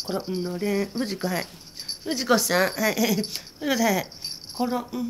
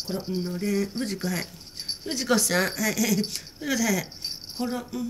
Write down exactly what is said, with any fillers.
こののれん、藤子、はい。藤子さん、はい。藤子さん、はい。この、うん。